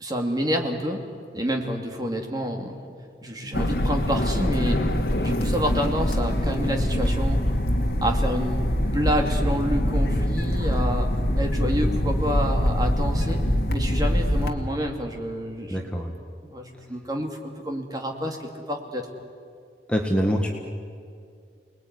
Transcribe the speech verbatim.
Ça m'énerve un peu et même, enfin, des fois, honnêtement, je j'ai envie de prendre parti, mais je vais plus avoir tendance à calmer la situation, à faire une blague selon le conflit, à être joyeux, pourquoi pas, à, à danser, mais je suis jamais vraiment moi-même. Enfin, je, je, D'accord, ouais. ouais, je- je me camoufle un peu comme une carapace quelque part, peut-être. Ah, finalement, tu